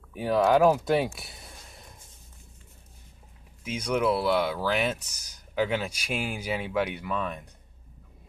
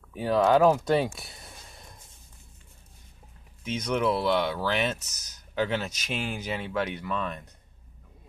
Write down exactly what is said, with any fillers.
you know, I don't think these little uh, rants are going to change anybody's mind.